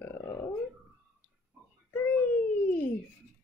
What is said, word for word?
Two, three.